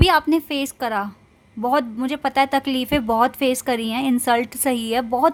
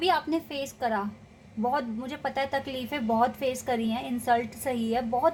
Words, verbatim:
भी आपने फेस करा, बहुत मुझे पता है तकलीफ़ें बहुत फेस करी हैं, इंसल्ट सही है, बहुत